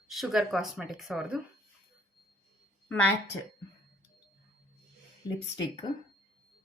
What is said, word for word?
sugar cosmetics ಅವ್ರದ್ದು mat lipstick